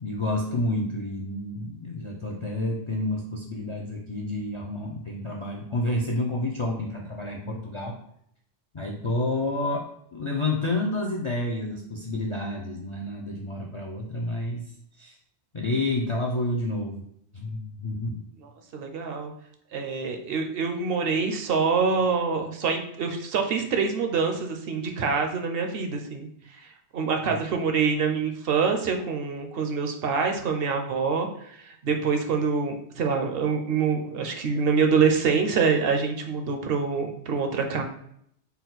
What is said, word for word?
E gosto muito e já estou até tendo umas possibilidades aqui de arrumar um, tem trabalho. Conve- Recebi um convite ontem para trabalhar em Portugal. Aí tô levantando as ideias, as possibilidades. Não é nada de uma hora para outra, mas eita, lá vou eu de novo. Nossa, legal. É, eu, eu morei só, só em- eu só fiz três mudanças assim de casa na minha vida, assim. Uma casa que eu morei na minha infância com, com os meus pais, com a minha avó. Depois, quando, sei lá, eu mu- acho que na minha adolescência a gente mudou para uma outra casa